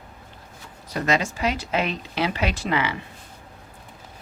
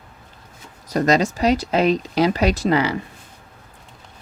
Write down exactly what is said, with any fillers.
So that is page eight and page nine.